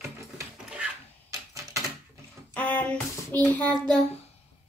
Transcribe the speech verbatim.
And we have the